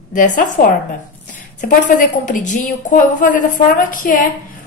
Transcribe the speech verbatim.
dessa forma. Você pode fazer compridinho, eu vou fazer da forma que é